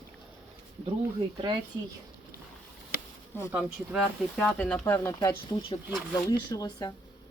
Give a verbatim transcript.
другий, третій, ну там четвертий, п'ятий, напевно, п'ять штучок їх залишилося.